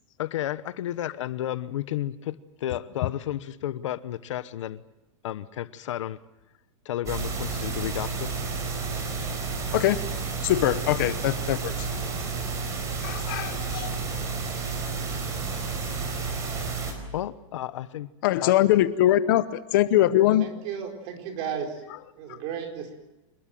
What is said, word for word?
Okay, I, I can do that, and um, we can put the the other films we spoke about in the chat, and then um, kind of decide on Telegram which ones to do the week after. Okay, super. Okay, that, that works. Well, uh, I think... All right, so I'm going to go right now. Thank you, everyone. Thank you. Thank you, guys. It was great.